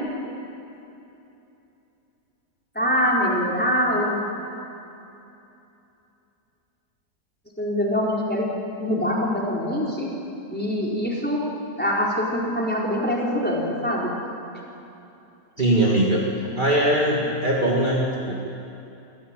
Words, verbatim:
Tá melhorar as coisas eu realmente quero mudar completamente, e isso a as coisas têm se encaminhado bem para essas mudanças, sabe? Sim, amiga. Aí é, é bom, né? Tipo,